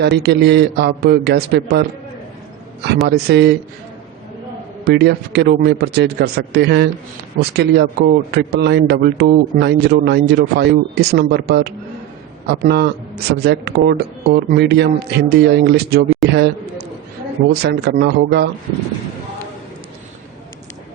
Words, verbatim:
तैयारी के लिए आप गैस पेपर हमारे से पीडीएफ के रूप में परचेज कर सकते हैं। उसके लिए आपको triple nine double two nine zero nine zero five इस नंबर पर अपना सब्जेक्ट कोड और मीडियम हिंदी या इंग्लिश जो भी है वो सेंड करना होगा।